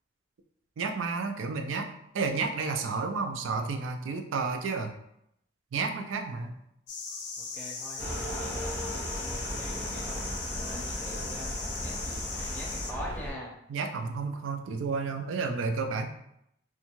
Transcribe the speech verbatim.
Nhát ma kiểu mình nhát, ấy là nhát đây là sợ đúng không, sợ thì là chữ tờ chứ, nhát nó khác mà. Ok thôi, nhát cái khó nha. Nhát không không không chịu thua đâu, ấy là về cơ bản.